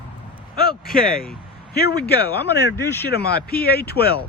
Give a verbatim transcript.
Okay, here we go. I'm going to introduce you to my P A twelve.